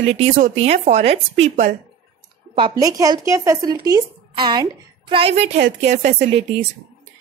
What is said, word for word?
Facilities होती हैं for its people, public health care facilities and private health care facilities.